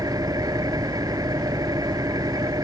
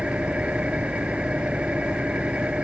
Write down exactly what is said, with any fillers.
(no speech)